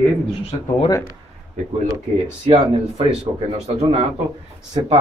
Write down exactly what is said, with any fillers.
di un settore è quello che sia nel fresco che nello stagionato separa